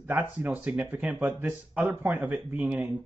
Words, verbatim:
that's, you know, significant. But this other point of it being an